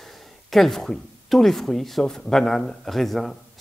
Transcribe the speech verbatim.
Quels fruits? Tous les fruits, sauf bananes, raisins,